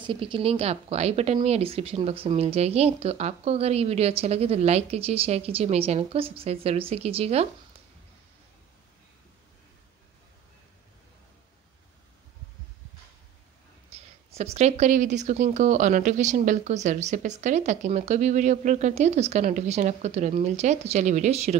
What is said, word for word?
Recipe की link आपको आई button में या डिस्क्रिप्शन बॉक्स में मिल जाएगी। तो आपको अगर ये वीडियो अच्छा लगे तो लाइक कीजिए, शेयर कीजिए, मेरे चैनल को सब्सक्राइब ज़रूर से कीजिएगा। सब्सक्राइब करिए विदिस कुकिंग को और नोटिफिकेशन बेल को ज़रूर से प्रेस करें ताकि मैं कोई भी वीडियो अपलोड करती हूँ तो उसका नोटिफिकेशन आपको तुरंत मिल जाए। तो चलिए वीडियो शुरू